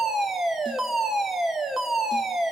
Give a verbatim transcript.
(no speech)